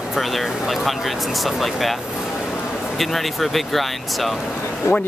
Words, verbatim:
further, like hundreds and stuff like that. Getting ready for a big grind, so. When